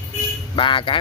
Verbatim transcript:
ba cái